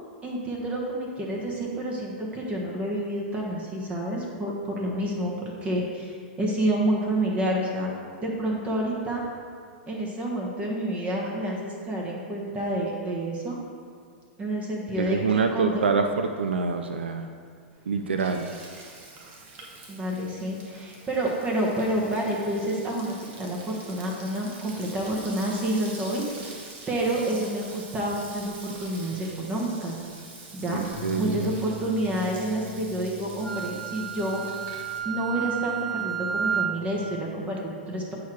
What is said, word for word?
Entiendo lo que me quieres decir, pero siento que yo no lo he vivido tan así, ¿sabes? Por, por lo mismo, porque he sido muy familiar, o sea, de pronto ahorita, en este momento de mi vida, me haces caer en cuenta de, de eso, en el sentido Eres de que una cuando, total afortunada, o sea, literal. vale, sí, pero, pero, pero, vale, tú dices, ah, una total afortunada, una completa afortunada, sí lo soy, pero eso me ha costado muchas oportunidades económicas, ¿ya? Muchas Ok. oportunidades en las que yo digo, hombre, si yo no hubiera estado compartiendo con mi familia y estuviera compartiendo tres